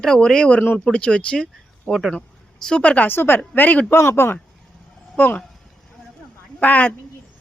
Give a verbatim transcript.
ஒரே ஒரு நூல் பிடிச்சி வச்சு ஓட்டணும். சூப்பர்க்கா, சூப்பர், வெரி குட். போங்க போங்க போங்க. பா